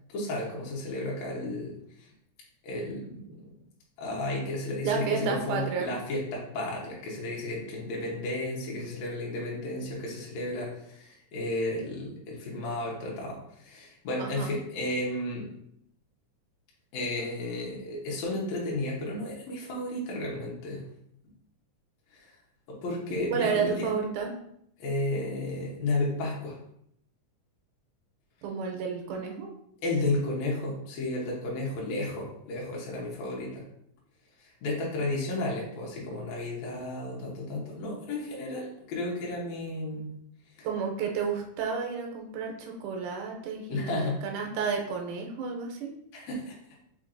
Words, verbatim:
Tú sabes cómo se celebra acá el, el, ay, que se le dice Las que no fiestas son patrias. las fiestas patrias, que se le dice que nuestra independencia, que se celebra la independencia o que se celebra eh, el, el firmado del tratado. Bueno, en fin, Ajá. em, eh, son entretenidas, pero no era mi favorita realmente. Porque ¿Cuál la era tu familia, favorita? eh, Nave Pascua, ¿Como el del conejo? el del conejo, sí, el del conejo, lejos, lejos, esa era mi favorita. De estas tradicionales, pues así como Navidad o tanto, tanto. No, pero en general creo que era mi... Como que te gustaba ir a comprar chocolates y canasta de conejo, algo así.